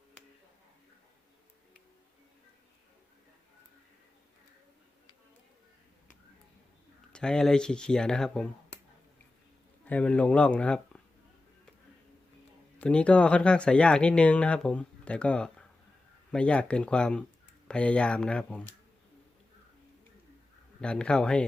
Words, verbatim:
ใช้อะไรเขี่ยๆนะครับผมให้มันลงร่องนะครับตัวนี้ก็ค่อนข้างใส่ยากนิดนึงนะครับผมแต่ก็ไม่ยากเกินความพยายามนะครับผมดันเข้าให้